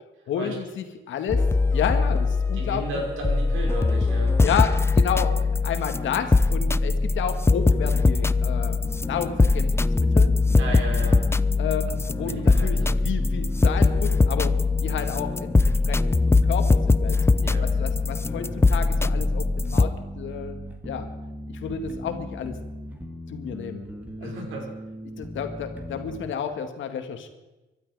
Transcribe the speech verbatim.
Holen Weil sich alles ja, ja, das ist die geben unglaublich. da dann die Pilze nicht, ja. Ja, genau, einmal das und es gibt ja auch hochwertige, äh, Nahrungsergänzungsmittel, Ja, ja, ja. ähm, wo du natürlich viel, viel zahlen musst, aber die halt auch ents entsprechend zum Körper sind, weil Ja. was was was heutzutage so alles auf dem Markt äh, ja, ich würde das auch nicht alles zu mir nehmen. Also, das ich da da da muss man ja auch erst mal recherch